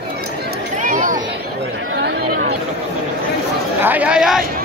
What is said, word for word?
Ay, ay, ay.